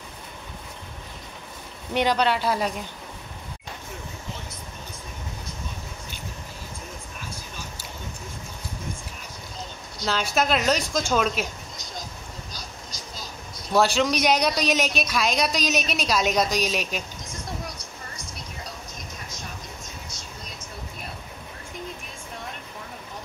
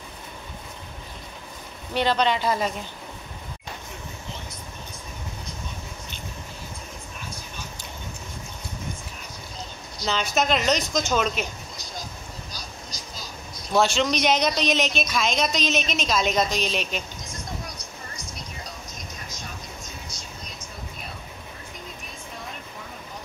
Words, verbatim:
मेरा पराठा अलग है। नाश्ता कर लो इसको छोड़ के। वॉशरूम भी जाएगा तो ये लेके, खाएगा तो ये लेके, निकालेगा तो ये लेके।